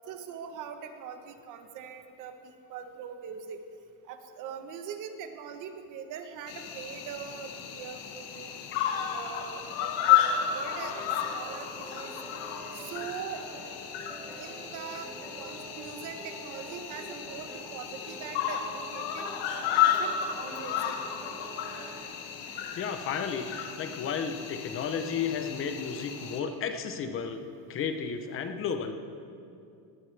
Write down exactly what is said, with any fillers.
So, so how technology concerned uh, people through music. Abs- uh, music and technology together had played a carefully uh, word a similar roles. So, in the conclusion, technology has a both positive and negative effect on music. Yeah, finally, like while technology has made music more accessible, creative, and global,